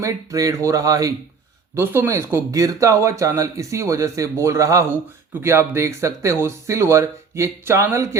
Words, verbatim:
में ट्रेड हो रहा है। दोस्तों मैं इसको गिरता हुआ चैनल इसी वजह से बोल रहा हूं क्योंकि आप देख सकते हो सिल्वर ये चैनल के